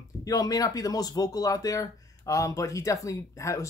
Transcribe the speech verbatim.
you know, may not be the most vocal out there, um, but he definitely has